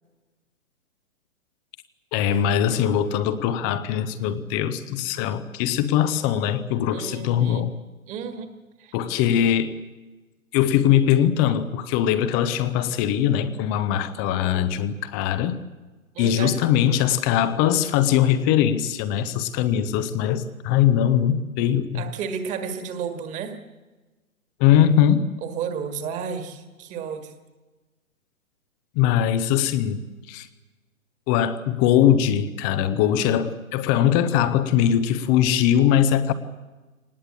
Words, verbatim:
É, mas assim, voltando pro Happiness, meu Deus do céu, que situação, né, que o grupo se Uhum. tornou. Uhum. Porque eu fico me perguntando, porque eu lembro que elas tinham parceria, né, com uma marca lá de um cara, e Hum, é. justamente as capas faziam referência, né, essas camisas, mas, ai não, não veio. Aquele cabeça de lobo, né? Uhum. Horroroso. Ai, que ódio. Mas assim, o a- Gold, cara, Gold era, foi a única capa que meio que fugiu, mas é a capa